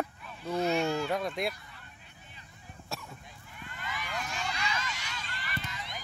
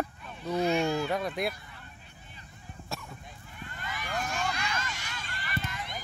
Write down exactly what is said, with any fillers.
Đù, rất là tiếc.